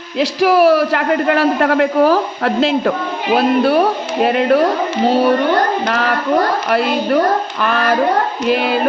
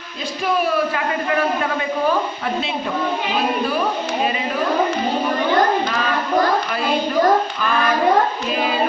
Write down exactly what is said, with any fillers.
ಎಷ್ಟು ಚಾಕ್ಲೇಟ್ಗಳನ್ನು ತಗೋಬೇಕು? ಹದಿನೆಂಟು. ಒಂದು, ಎರಡು, ಮೂರು, ನಾಲ್ಕು, ಐದು, ಆರು, ಏಳು,